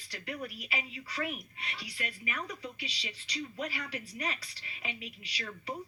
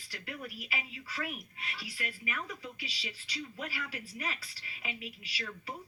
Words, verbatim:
stability and Ukraine. He says now the focus shifts to what happens next and making sure both